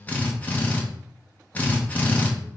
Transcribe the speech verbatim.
(no speech)